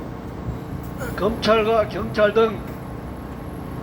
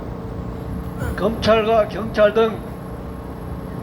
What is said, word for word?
검찰과 경찰 등